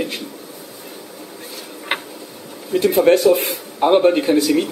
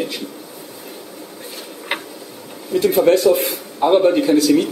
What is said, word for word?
Menschen. Mit dem Verweis auf Araber, die keine Semiten